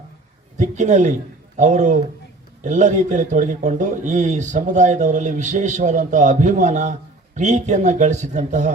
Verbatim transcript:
ದಿಕ್ಕಿನಲ್ಲಿ ಅವರು ಎಲ್ಲ ರೀತಿಯಲ್ಲಿ ತೊಡಗಿಕೊಂಡು ಈ ಸಮುದಾಯದವರಲ್ಲಿ ವಿಶೇಷವಾದಂತಹ ಅಭಿಮಾನ ಪ್ರೀತಿಯನ್ನು ಗಳಿಸಿದಂತಹ